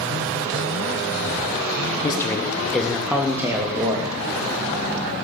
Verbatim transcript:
History is an appalling tale of war.